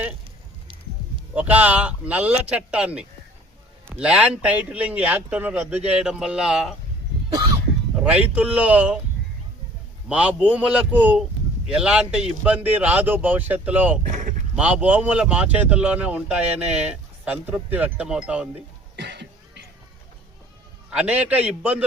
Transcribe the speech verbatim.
ఒక నల్ల చట్టాన్ని ల్యాండ్ టైటిలింగ్ యాక్ట్ను రద్దు చేయడం వల్ల రైతుల్లో మా భూములకు ఎలాంటి ఇబ్బంది రాదు, భవిష్యత్తులో మా భూములు మా చేతుల్లోనే ఉంటాయనే సంతృప్తి వ్యక్తమవుతా ఉంది. అనేక ఇబ్బందులు